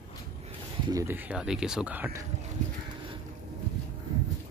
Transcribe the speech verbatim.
ये देखिए आदि केशव घाट।